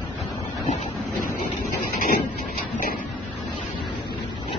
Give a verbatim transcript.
(no speech)